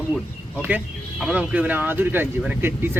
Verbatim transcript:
okay, അപ്പോൾ നമുക്ക് ഇവനെ ആദ്യം ഒരു കാര്യം ഇവനെ കെട്ടി